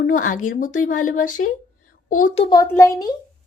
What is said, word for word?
কোনো আগের মতোই ভালোবাসে, ও তো বদলায়নি।